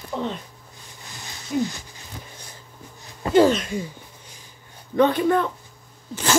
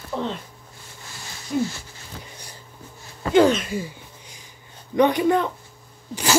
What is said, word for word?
Knock him out.